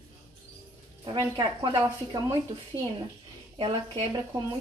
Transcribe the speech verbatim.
Tá vendo que quando ela fica muito fina, ela quebra com muito